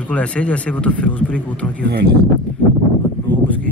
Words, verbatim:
बिल्कुल ऐसे जैसे वो तो फिरोजपुरी कबूतरों की होती है।